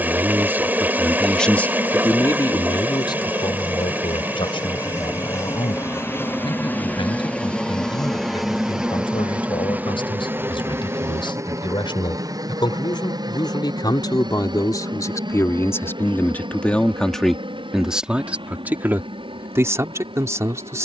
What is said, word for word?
rules or recommendations that we may be enabled to form like a judgment regarding our own. When people benefit from thinking that everything contrary to our customs is ridiculous and irrational, a conclusion usually come to by those whose experience has been limited to their own country. In the slightest particular, they subject themselves to